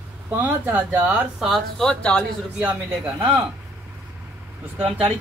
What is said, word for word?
पाँच हजार सात सौ चालीस रुपया मिलेगा ना। उस कर्मचारी